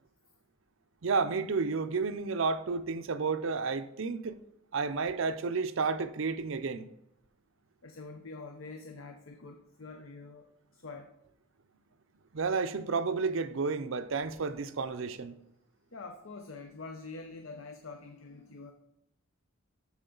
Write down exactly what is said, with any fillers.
Yeah, me too. You're giving me a lot to think about. Uh, I think I might actually start creating again. That's would be always an ad for good for your soil. Well, I should probably get going, but thanks for this conversation. Yeah, of course. Uh, it was really the nice talking to with you.